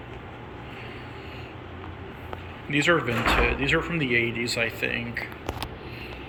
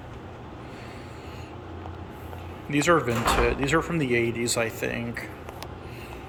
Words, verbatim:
These are vintage. These are from the eighties, I think.